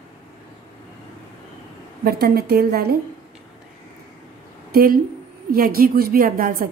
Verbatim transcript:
बर्तन में तेल डालें। तेल या घी कुछ भी आप डाल सकते हैं।